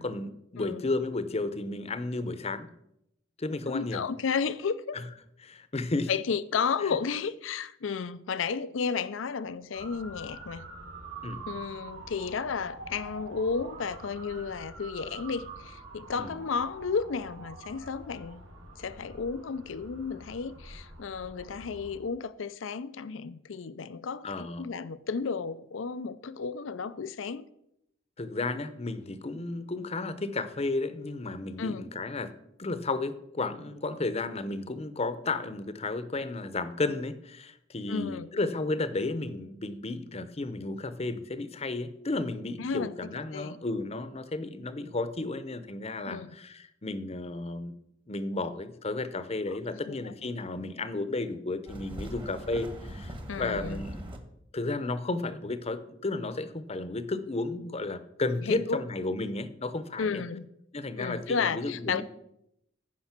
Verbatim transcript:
Còn buổi Ừm. trưa với buổi chiều thì mình ăn như buổi sáng, chứ mình không ăn Ừm, nhiều. ô kê. Vậy thì có một cái ừm, hồi nãy nghe bạn nói là bạn sẽ nghe nhạc nè, Ừm. ừm, thì đó là ăn uống và coi như là thư giãn đi, thì có cái Ừm. món nước nào mà sáng sớm bạn sẽ phải uống hông? Kiểu, mình thấy, ờ, người ta hay uống cà phê sáng chẳng hạn, thì bạn có phải Ờ. là một tín đồ của một thức uống nào đó buổi sáng? Thực ra nhá, mình thì cũng cũng khá là thích cà phê đấy, nhưng mà mình bị một Ừm. cái là tức là sau cái quãng quãng thời gian là mình cũng có tạo được một cái thói quen là giảm cân ấy, thì Ừm. tức là sau cái đợt đấy mình mình bị là khi mà mình uống cà phê mình sẽ bị say ấy, tức là mình bị, À, kiểu, say cảm cà giác phê. nó ừ, nó nó sẽ bị nó bị khó chịu ấy, nên là thành ra là Ừm. mình, ờ, mình bỏ cái thói quen cà phê đấy. Và tất nhiên là khi nào mà mình ăn uống đầy đủ rồi thì mình mới dùng cà phê. Và Ừm. thực ra nó không phải là một cái thói tức là nó sẽ không phải là một cái thức uống, gọi là, cần thiết Hiểu. trong ngày của mình ấy, nó không phải ấy. Ừm, Nên thành ra ừm, là tức khi mà là ví dụ bạn mình